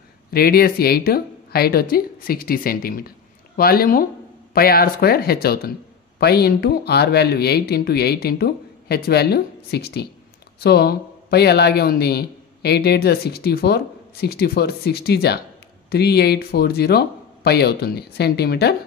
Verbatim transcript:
Radius eight, height వచ్చి sixty centimetre. Volume pi are square H అవుతుంది. Pi into are value eight into eight into H value sixty. So పై అలాగే ఉంది. Eight eight జా sixty four, sixty four sixty జా three eight four zero పై అవుతుంది centimetre